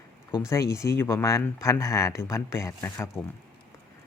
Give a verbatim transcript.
ผมใช้ อี ซี ยู ประมาณ หนึ่งพันห้าร้อย ถึง หนึ่งพันแปดร้อย นะครับผม